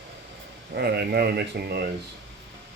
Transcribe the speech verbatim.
Alright, now we make some noise.